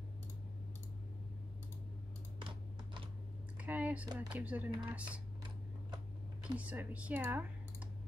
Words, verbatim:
Okay, so that gives it a nice piece over here.